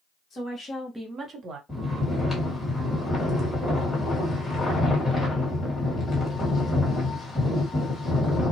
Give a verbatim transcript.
So I shall be much obliged.